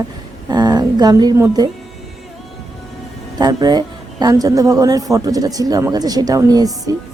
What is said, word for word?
গামলির মধ্যে। তারপরে রামচন্দ্র ভগবানের ফটো যেটা ছিল আমার কাছে সেটাও নিয়ে এসেছি।